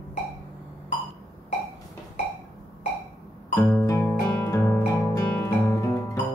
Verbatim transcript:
(no speech)